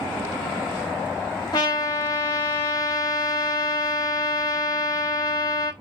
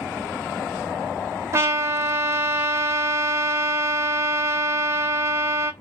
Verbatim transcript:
(no speech)